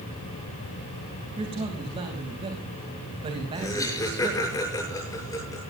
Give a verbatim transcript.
Your tongue is loud in good, but in bad.